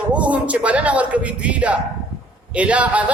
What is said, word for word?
او هم چې بلنه ورکوي دوی له اله